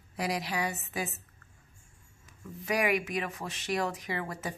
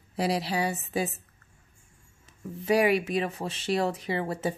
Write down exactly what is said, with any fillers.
Then it has this very beautiful shield here with the